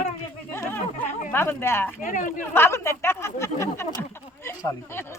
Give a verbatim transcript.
బాగుందా బాగుందట